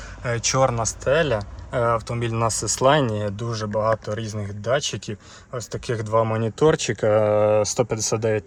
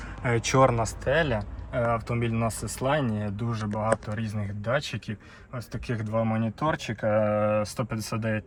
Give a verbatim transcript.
Чорна стеля. Автомобіль на S-Line, дуже багато різних датчиків. Ось таких два моніторчика, сто п'ятдесят дев'ять